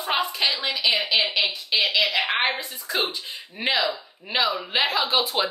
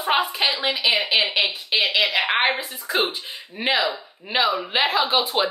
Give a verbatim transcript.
Frost Caitlyn and, and, and, and, and Iris's cooch. No, no, let her go to a